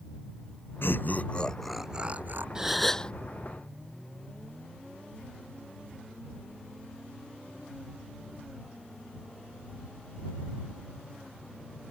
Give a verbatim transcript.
(no speech)